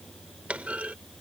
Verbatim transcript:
(no speech)